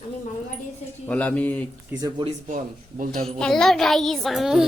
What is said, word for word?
আমি মামা বাড়ি এসেছি বল আমি কিসে পড়িস বল বলতে হবে হ্যালো গাইস